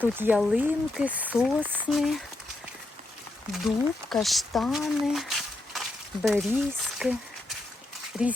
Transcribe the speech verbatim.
Тут ялинки, сосни, дуб, каштани, берізки.